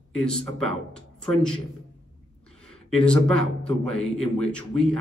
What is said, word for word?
is about friendship. It is about the way in which we